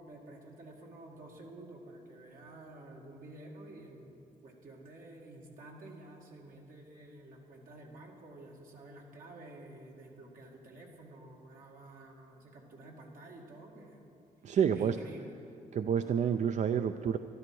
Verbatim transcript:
Me presta el teléfono dos segundos para que vea algún video y en cuestión de instantes ya se mete en las cuentas del banco, ya se sabe las claves, desbloquea el teléfono, graba, se captura de pantalla y todo. Que sí, que puedes, que puedes tener incluso ahí ruptura.